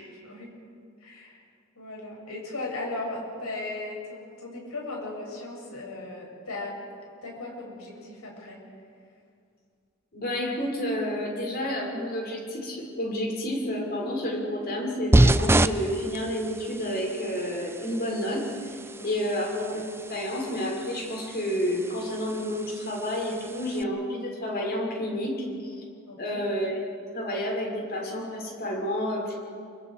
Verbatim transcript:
Oui. Voilà. Et toi, alors, t'as- ton, ton diplôme en neurosciences, euh, t'as, t'as quoi comme objectif après? Ben écoute, euh, déjà, mon objectif, objectif euh, pardon, sur le court terme, c'est vraiment de finir les études avec euh, une bonne note et euh, avoir plus d'expérience. Mais après, je pense que concernant le monde du travail et tout, j'ai envie de travailler en clinique, Ok. euh, travailler avec des patients principalement, euh,